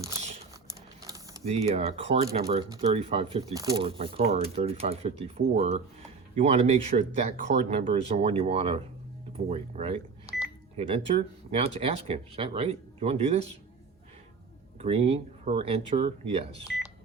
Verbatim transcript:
the uh, card number thirty-five fifty-four with my card, thirty-five fifty-four, you want to make sure that, that card number is the one you want to void, right? Hit enter. Now it's asking, is that right? Do you want to do this? Green for enter, yes.